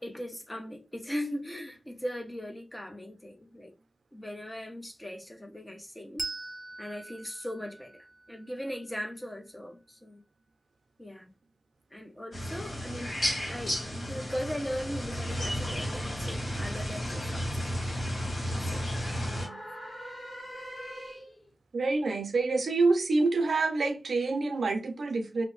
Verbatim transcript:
It is um it's it's a really calming thing. Like whenever I'm stressed or something, I sing and I feel so much better. I've given exams also, so yeah. And also, I mean, I because I learned music classes, I can sing other types of Very nice, very nice. So you seem to have like trained in multiple different